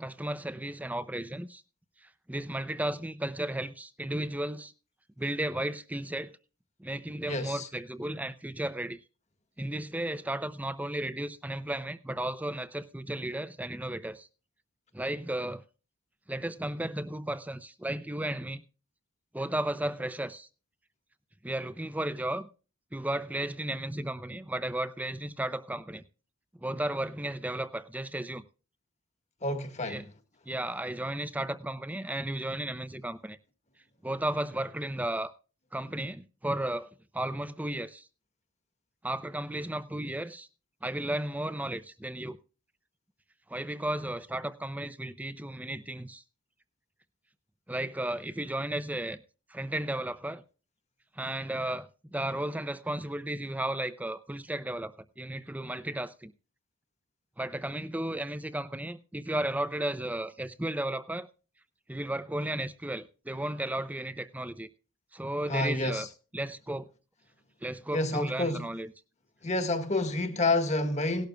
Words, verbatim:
customer service, and operations. This multitasking culture helps individuals build a wide skill set, making them more Yes. flexible and future ready. In this way, startups not only reduce unemployment but also nurture future leaders and innovators. Like, uh, let us compare the two persons, like you and me. Both of us are freshers. We are looking for a job. You got placed in M N C company, but I got placed in startup company. Both are working as developer. Just assume. Okay, Yeah, fine. yeah, I joined a startup company and you joined an M N C company. Both of us worked in the company for uh, almost two years. After completion of two years, I will learn more knowledge than you. Why? Because uh, startup companies will teach you many things. Like uh, if you join as a front-end developer, and uh, the roles and responsibilities you have like a full stack developer, you need to do multitasking. But uh, coming to M N C company, if you are allotted as a S Q L developer, you will work only on S Q L. They won't allow you any technology. So there Ah, is uh, yes. less scope, less scope Yes, to of learn the course. knowledge. Yes, of course, it has a main